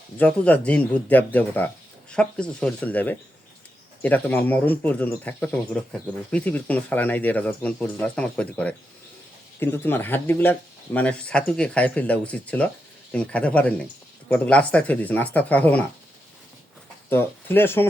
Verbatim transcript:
যত যা জিন ভূত দেব দেবতা সব কিছু সরে চলে যাবে। এটা তোমার মরণ পর্যন্ত থাকবে, তোমাকে রক্ষা করবে। পৃথিবীর কোনো শালা নাই যে এটা যতক্ষণ পর্যন্ত আসতে আমার ক্ষতি করে। কিন্তু তোমার হাড্ডিগুলা মানে ছাতুকে খাই ফেল দেওয়া উচিত ছিল, তুমি খেতে পারেননি। কতগুলো আস্তায় থুয়ে দিয়েছেন, আস্থা খাওয়া হবে না। তো ফুলের সমস্যা